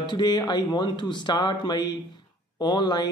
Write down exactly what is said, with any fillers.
Today I want to start my online